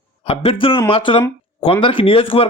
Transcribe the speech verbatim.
అభ్యర్థులను మార్చడం, కొందరికి నియోజకవర్గ